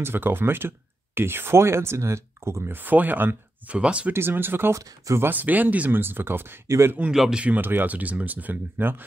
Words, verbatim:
Münze verkaufen möchte, gehe ich vorher ins Internet, gucke mir vorher an, für was wird diese Münze verkauft, für was werden diese Münzen verkauft. Ihr werdet unglaublich viel Material zu diesen Münzen finden. Ja?